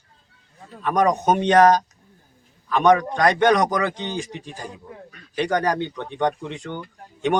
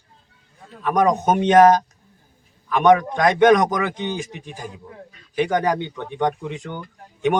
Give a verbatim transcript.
আমাৰ অসমীয়া আমাৰ ট্ৰাইবেল সকলৰ কি স্থিতি থাকিব সেইকাৰণে আমি প্ৰতিবাদ কৰিছোঁ।